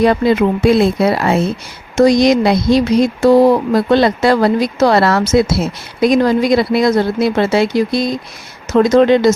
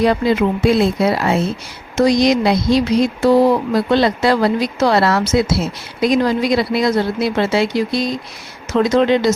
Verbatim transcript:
ये अपने रूम पे लेकर आई तो ये नहीं भी तो मेरे को लगता है वन वीक तो आराम से थे, लेकिन वन वीक रखने का ज़रूरत नहीं पड़ता है क्योंकि थोड़ी थोड़ी